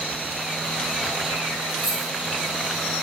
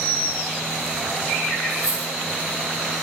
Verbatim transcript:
(no speech)